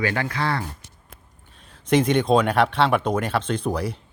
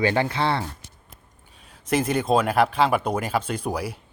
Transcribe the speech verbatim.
บริเวณด้านข้างซิงซิลิโคนนะครับข้างประตูเนี่ยครับสวย